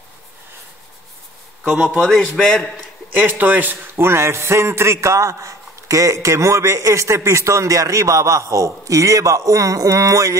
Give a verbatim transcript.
Como podéis ver, esto es una excéntrica que, que mueve este pistón de arriba a abajo y lleva un, un muelle